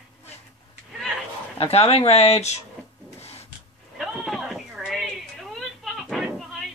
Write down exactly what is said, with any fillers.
I'm coming, Rage.